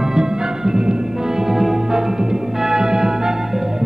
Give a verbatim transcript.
(no speech)